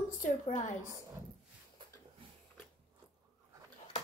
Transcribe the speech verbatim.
Surprise.